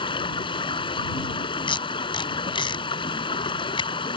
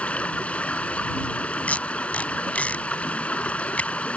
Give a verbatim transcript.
(no speech)